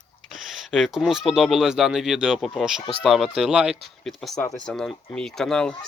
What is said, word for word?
Кому сподобалось дане відео, попрошу поставити лайк, підписатися на мій канал.